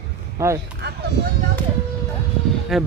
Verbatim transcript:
हाय